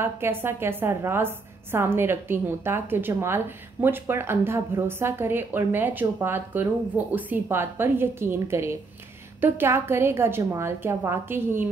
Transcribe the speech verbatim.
कैसा कैसा राज सामने रखती हूँ ताकि जमाल मुझ पर अंधा भरोसा करे और मैं जो बात करूँ वो उसी बात पर यकीन करे। तो क्या करेगा जमाल? क्या वाकई ही